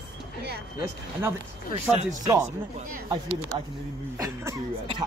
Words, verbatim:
Yeah. Yes. And now that the sun is gone, I feel that I can really move into uh,